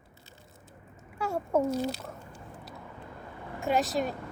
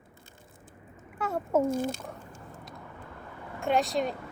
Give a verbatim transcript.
А, паук. Краще